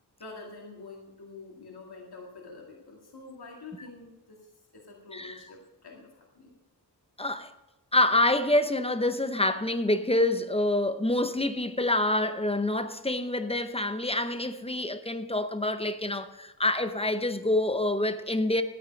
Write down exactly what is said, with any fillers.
rather than going to, you know, vent out with other people. So why do you think this is a global shift kind of happening? uh, I I guess, you know, this is happening because uh, mostly people are uh, not staying with their family. I mean, if we can talk about, like, you know, I- if I just go uh, with Indian